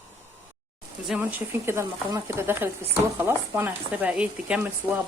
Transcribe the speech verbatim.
زي ما انتم شايفين كده المكرونه كده دخلت في السوا خلاص، وانا هسيبها ايه تكمل سواها